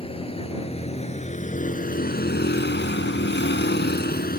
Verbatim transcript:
(no speech)